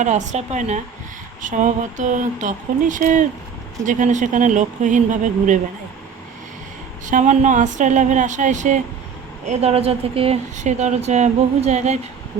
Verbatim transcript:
আর আশ্রয় পায় না স্বভাবত তখনই সে যেখানে সেখানে লক্ষ্যহীনভাবে ঘুরে বেড়ায়। সামান্য আশ্রয় লাভের আশায় সে এ দরজা থেকে সে দরজা বহু জায়গায়